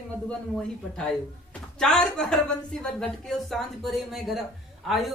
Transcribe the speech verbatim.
मधुबन मोही पठायो, चार पहर बंसी बट भटके सांझ परे मैं घर आयो।